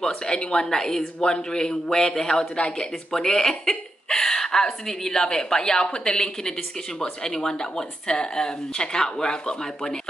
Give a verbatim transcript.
Box for anyone that is wondering where the hell did I get this bonnet. I absolutely love it. But yeah, I'll put the link in the description box for anyone that wants to um, check out where I got my bonnet.